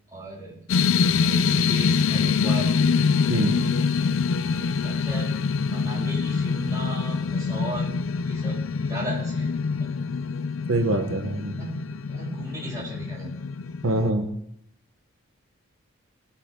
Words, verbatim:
और हरिद्वार, मनाली, शिमला, कसौल, ये सब ज़्यादा अच्छे हैं। सही बात है, घूमने के हिसाब से देखा जाए। हाँ हाँ।